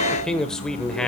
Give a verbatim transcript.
The King of Sweden had